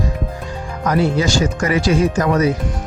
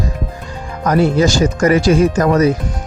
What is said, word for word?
आणि या शेतकऱ्याचेही त्यामध्ये